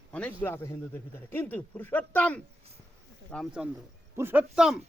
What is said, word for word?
অনেকগুলো আছে হিন্দুদের ভিতরে, কিন্তু পুরুষোত্তম রামচন্দ্র, পুরুষোত্তম